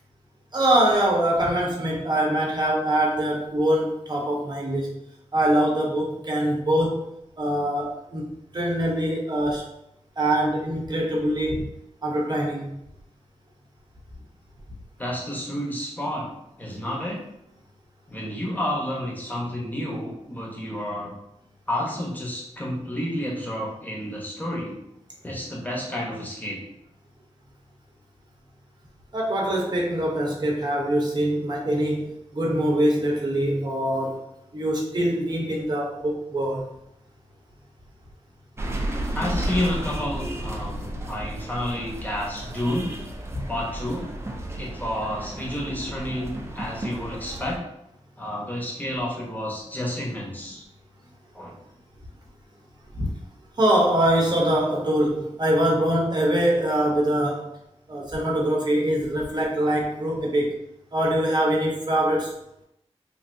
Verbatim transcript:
Uh, yeah, commencement I might have add that one top of my list. I love the book can both uh, incredibly uh, and incredibly entertaining. That's the sweet spot, is not it? When you are learning something new, but you are also just completely absorbed in the story. It's the best kind of escape. Uh, totally speaking of escape, have you seen my, any good movies lately, or you still deep in the book world? I've seen a couple. Um, I finally cast Dune Part two. It was visually stunning as you would expect. Uh, the scale of it was just immense. Oh, I saw the tool. I was blown away uh, with the uh, cinematography. It reflect like true epic. Or do you have any favorites